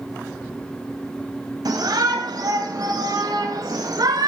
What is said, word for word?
(no speech)